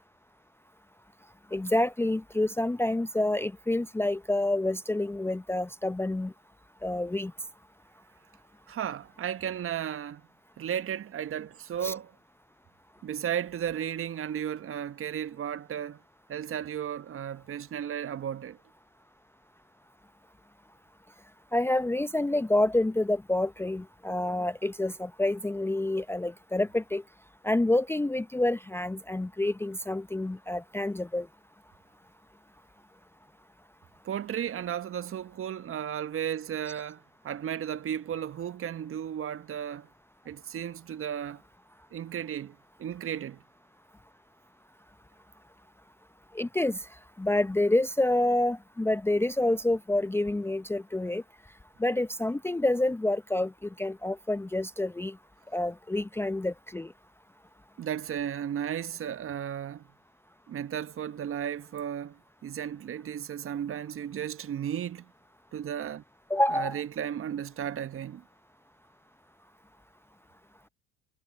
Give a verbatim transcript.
Exactly. Through sometimes uh, it feels like uh, wrestling with uh, stubborn uh, weeds. Huh, I can uh, relate it I that so beside to the reading and your uh, career what uh, else are you uh, passionate about it? I have recently got into the pottery. Uh, it's a surprisingly uh, like therapeutic, and working with your hands and creating something uh, tangible. Poetry and also the so cool uh, always uh, admire to the people who can do what the it seems to the incredible incredible. It is, but there is a but there is also forgiving nature to it. But if something doesn't work out, you can often just uh, re, uh, reclaim the clay. That's a nice uh, method for the life, uh, isn't it? Is uh, sometimes you just need to the uh, reclaim and start again.